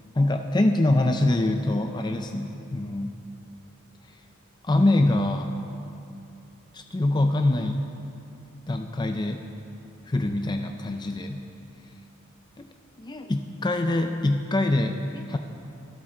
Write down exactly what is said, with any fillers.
なんか天気の話で言うと、あれですね。うん、雨がちょっとよくわかんない段階で降るみたいな感じで、一回で、一回で